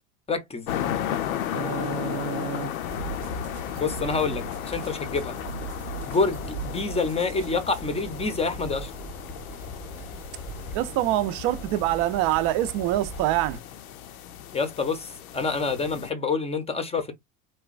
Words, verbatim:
ركز. بص انا هقول لك عشان انت مش هتجيبها. برج بيزا المائل يقع في مدينه بيزا يا احمد يا اشرف. يا اسطى ما هو مش شرط تبقى على على اسمه يا اسطى يعني. يا اسطى بص انا انا دايما بحب اقول ان انت اشرف